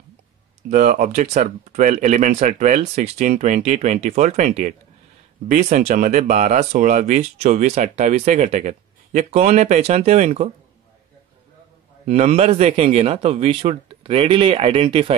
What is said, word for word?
the objects are twelve, elements are twelve, sixteen, twenty, twenty-four, twenty-eight. बीस संचामध्ये बारह, सोलह, बीस, चौबीस, अट्ठाईस से घटक है. ये कौन है, पहचानते हो इनको? नंबर्स देखेंगे ना तो वी शुड रेडिली आइडेंटिफाई